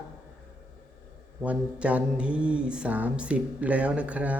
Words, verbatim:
วันจันทร์ที่สามสิบแล้วนะครับ